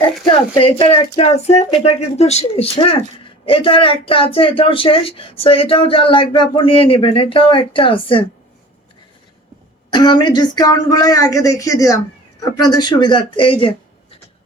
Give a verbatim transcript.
একটা আছে, এটার একটা আছে, এটা কিন্তু শেষ। হ্যাঁ, এটার একটা আছে, এটাও শেষ। সো এটাও যা লাগবে আপু নিয়ে নেবেন। এটাও একটা আছে, আমি ডিসকাউন্ট গুলাই আগে দেখিয়ে দিলাম আপনাদের সুবিধার্থে। এই যে